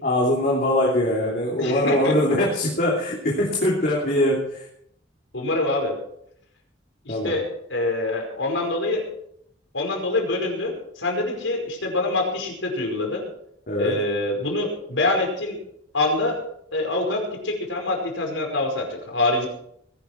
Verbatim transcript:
Ağzından bal akıyor yani. Umarım onu da yaşına götürden bir yer. Umarım abi. İşte tamam. e, ondan dolayı ondan dolayı bölündü. Sen dedin ki işte bana maddi şiddet uyguladı. Evet. E, bunu beyan ettiğin anda e, avukat gidecek bir tane maddi tazminat davası açacak. Harici